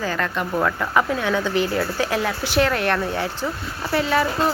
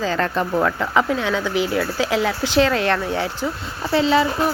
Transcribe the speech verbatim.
തയ്യാറാക്കാൻ പോകാം കേട്ടോ. അപ്പോൾ ഞാനത് വീഡിയോ എടുത്ത് എല്ലാവർക്കും ഷെയർ ചെയ്യാമെന്ന് വിചാരിച്ചു. അപ്പോൾ എല്ലാവർക്കും